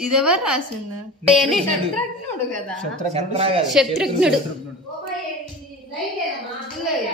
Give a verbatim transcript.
ఇది ఎవరు రాసింది? శత్రుఘ్నుడు కదా, శత్రుఘ్నుడు.